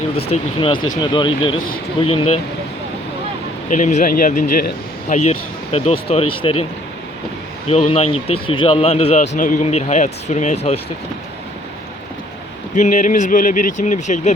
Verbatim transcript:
Yıldız Teknik Üniversitesi'ne doğru gidiyoruz. Bugün de elimizden geldiğince hayır ve dost doğru işlerin yolundan gittik. Yüce Allah'ın rızasına uygun bir hayat sürmeye çalıştık. Günlerimiz böyle birikimli bir şekilde